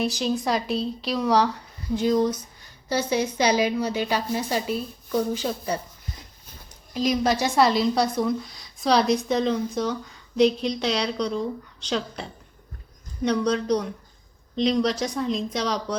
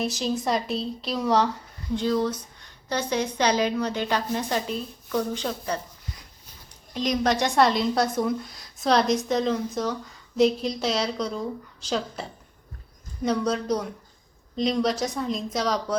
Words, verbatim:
गार्निशिंगसाठी किंवा ज्यूस तसेच सॅलडमध्ये टाकण्यासाठी करू शकतात. लिंबाच्या सालींपासून स्वादिष्ट लोणचं देखील तयार करू शकतात. नंबर दोन, लिंबाच्या सालींचा वापर